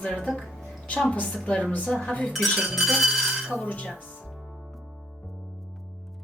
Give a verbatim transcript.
hazırladık. Çam fıstıklarımızı hafif bir şekilde kavuracağız.